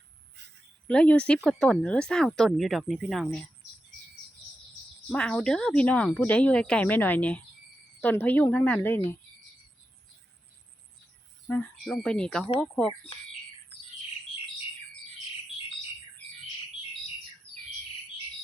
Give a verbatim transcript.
เหลืออยู่สิบกว่าต้นหรือเศร้าต้นอยู่ดอกนี่พี่น้องเนี่ยมาเอาเด้อพี่น้องผู้ใดอยู่ไกลๆไม่หน่อยเนี่ยต้นพยุงทั้งนั้นเลยเนี่ยลงไปนี่ก็โฮกโฮก